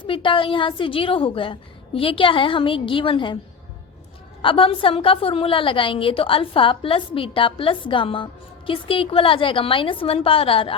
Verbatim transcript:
Beta यहाँ से zero हो गया, ये क्या है हमें गिवन है। अब हम सम का फॉर्मूला लगाएंगे तो alpha plus beta plus gamma किसके इक्वल आ जाएगा, माइनस वन पावर आर।